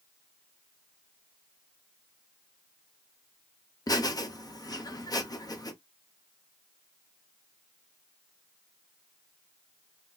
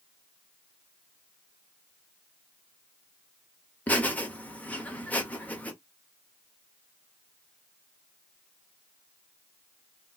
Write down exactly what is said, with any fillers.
(no speech)